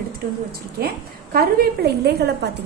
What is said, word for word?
எடுத்துட்டு வந்து வச்சிருக்கேன். கருவேப்பிலை இலைகளை பாத்தீங்கன்னா